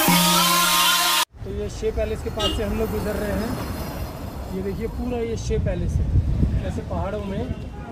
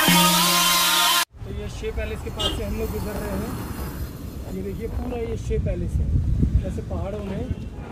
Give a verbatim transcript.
तो ये शे पैलेस के पास से हम लोग गुजर रहे हैं। ये देखिए पूरा ये शे पैलेस है, ऐसे पहाड़ों में